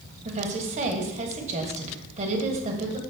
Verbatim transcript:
Professor Sayce has suggested that it is the biblical